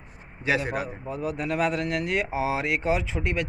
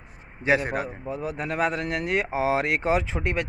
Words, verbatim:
जय श्री राधे। बहुत बहुत धन्यवाद रंजन जी। और एक और छोटी बच्ची